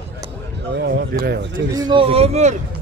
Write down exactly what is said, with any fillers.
Yo, biraver. Ömür.